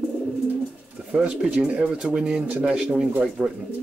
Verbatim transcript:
The first pigeon ever to win the international in Great Britain.